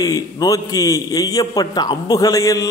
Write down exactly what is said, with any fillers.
நோக்கி எய்யப்பட்ட அம்புகளை